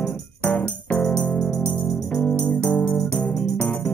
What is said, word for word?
(no speech)